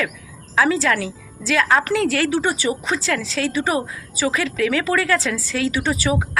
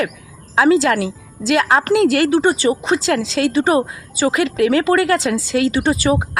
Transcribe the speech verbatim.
আমি জানি যে আপনি যেই দুটো চোখ খুঁজছেন সেই দুটো চোখের প্রেমে পড়ে গেছেন, সেই দুটো চোখ